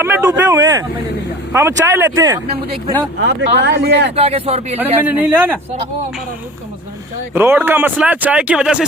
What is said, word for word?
हमें डूबे हुए हैं, हम चाय लेते हैं। आपने मुझे आपने कहा लिया सौ रुपये, मैंने नहीं लिया ना। सर वो हमारा रोड का मसला है, चाय रोड का मसला है, चाय की वजह से